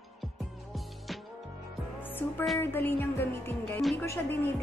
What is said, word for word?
Super dali niyang gamitin guys. Hindi ko siya dinidikit